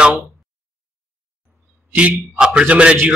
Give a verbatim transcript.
हूं, ठीक। अब फिर से मैंने जीरो